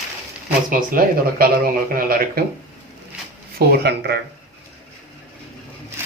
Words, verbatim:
மஸ்மஸில் இதோட கலர் உங்களுக்கு நல்லாயிருக்கு. Four hundred.